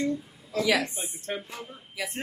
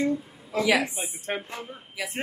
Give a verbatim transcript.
Yes. Like the ten pounder? Yes.